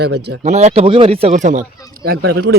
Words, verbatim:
মানে একটা বুকি মার ইচ্ছা করছে আমার একবার